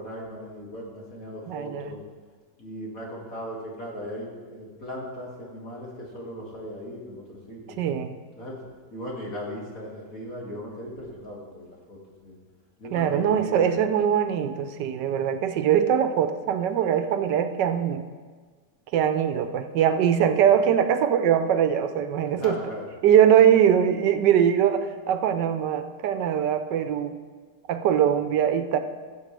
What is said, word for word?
En el web me ha enseñado fotos y me ha contado que, claro, hay plantas y animales que solo los hay ahí, en otros sitios. Sí. ¿Sabes? Y bueno, y la vista desde arriba, yo me quedé impresionado por las fotos. ¿Sí? Claro, no, eso, eso es muy bonito, sí, de verdad que sí. Yo he visto las fotos también porque hay familiares que han, que han ido, pues, y, han- y se han quedado aquí en la casa porque van para allá, o sea, imagínese Ah, usted. claro. Y yo no he ido, y, y mire, he ido a Panamá, Canadá, Perú, a Colombia y tal.